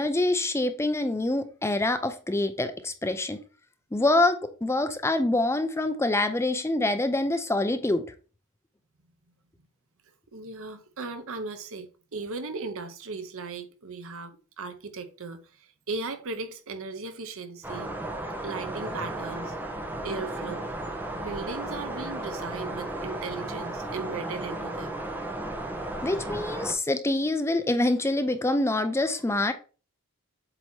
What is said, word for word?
Technology is shaping a new era of creative expression. Work works are born from collaboration rather than the solitude. Yeah, and I must say, even in industries like we have architecture, A I predicts energy efficiency, lighting patterns, airflow. Buildings are being designed with intelligence embedded into them. Which means cities will eventually become not just smart